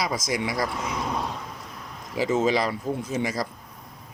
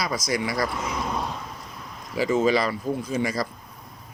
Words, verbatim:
ห้าเปอร์เซ็นต์ นะครับแล้วดูเวลามันพุ่งขึ้นนะครับ